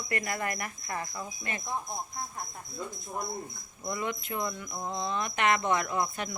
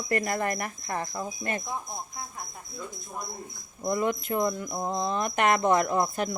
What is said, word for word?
เป็นอะไรนะขาเขาแม่ก็ออกค่าผ่าตัดรถชนโอ้รถชนอ๋อตาบอดออกถนน